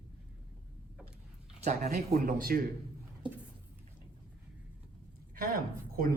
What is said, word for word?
จากนั้นให้คุณลงชื่อห้ามคุณ